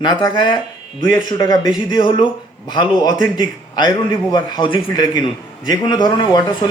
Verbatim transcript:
না থাকায় দুই একশো টাকা বেশি দিয়ে হলেও ভালো authentic iron remover housing filter কিনুন। যে কোনো ধরনের ওয়াটার